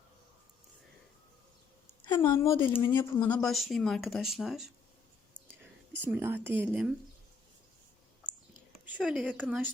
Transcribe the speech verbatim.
Hemen modelimin yapımına başlayayım arkadaşlar. Bismillah diyelim. Şöyle yakınlaştırayım.